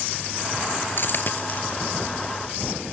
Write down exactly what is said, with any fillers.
(no speech)